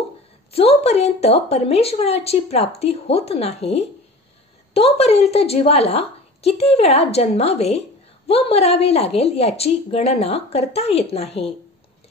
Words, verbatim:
जोपर्यंत परमेश्वराची प्राप्ती होत नाही तोपर्यंत जीवाला किती वेळा जन्मावे व मरावे लागेल याची गणना करता येत नाही.